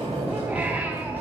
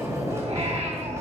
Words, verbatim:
(no speech)